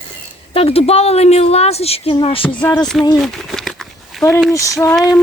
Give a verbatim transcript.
Так, додали ми ласочки наші, зараз ми її перемішаємо.